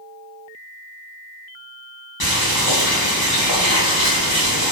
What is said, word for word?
(no speech)